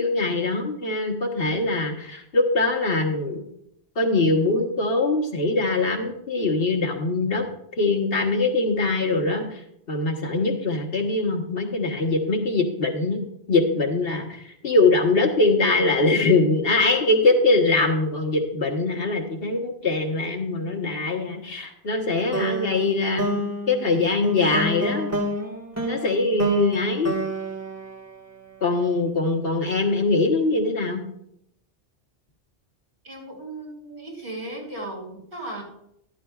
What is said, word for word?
Cái ngày đó ha, có thể là lúc đó là có nhiều biến cố xảy ra lắm, ví dụ như động đất, thiên tai, mấy cái thiên tai rồi đó. Và mà sợ nhất là cái biết không, mấy cái đại dịch, mấy cái dịch bệnh. Dịch bệnh là ví dụ động đất thiên tai là ai cái chết cái rầm, còn dịch bệnh hả là chị thấy nó tràn lan mà nó đại, nó sẽ hả, gây ra cái thời gian dài đó, nó sẽ ấy. Còn còn còn em em nghĩ nó như thế nào? Em cũng nghĩ thế, kiểu chắc là